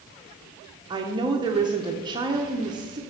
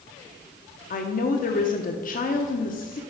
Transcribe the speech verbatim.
I know there isn't a child in the city